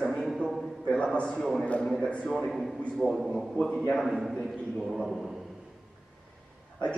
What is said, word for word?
per la passione e l'abnegazione con cui svolgono quotidianamente il loro lavoro.